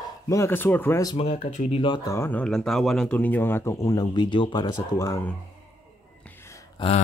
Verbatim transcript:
Mga ka-sword rest, mga ka-three D Lotto, no? Lantawa lang to ninyo ang atong unang video para sa tuwang